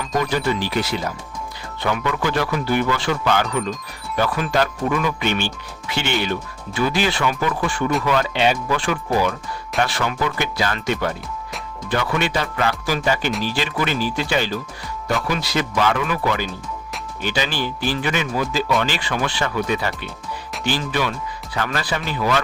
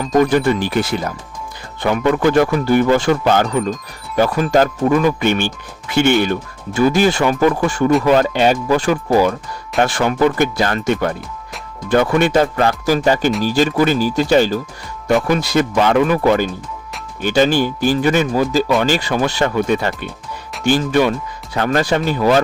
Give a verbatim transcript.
পর্যন্ত লিখেছিলাম। সম্পর্ক যখন দুই বছর পার হলো তখন তার পুরনো প্রেমিক ফিরে এলো। যদিও সম্পর্ক শুরু হওয়ার এক বছর পর তার সম্পর্কে জানতে পারি। যখনই তার প্রাক্তন তাকে নিজের করে নিতে চাইল তখন সে বারণও করেনি। এটা নিয়ে তিনজনের মধ্যে অনেক সমস্যা হতে থাকে। তিনজন সামনাসামনি হওয়ার